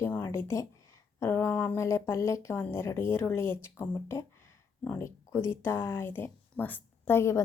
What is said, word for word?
ರೊಟ್ಟಿ ಮಾಡಿದ್ದೆ. ಆಮೇಲೆ ಪಲ್ಯಕ್ಕೆ ಒಂದೆರಡು ಈರುಳ್ಳಿ ಹೆಚ್ಕೊಂಬಿಟ್ಟೆ. ನೋಡಿ ಕುದೀತಾ ಇದೆ, ಮಸ್ತಾಗಿ ಬಂದು